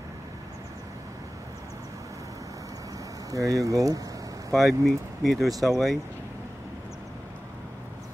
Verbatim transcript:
There you go, five meters away.